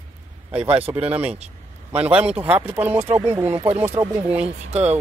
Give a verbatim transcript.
Aí vai soberanamente. Mas não vai muito rápido para não mostrar o bumbum. Não pode mostrar o bumbum, hein? Fica